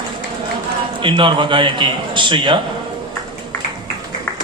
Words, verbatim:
ಇನ್ನೋರ್ವ ಗಾಯಕಿ ಶ್ರೀಯಾ.